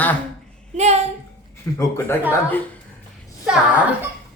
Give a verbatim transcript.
อ่ะหนึ่งหนูกดได้กดได้สาม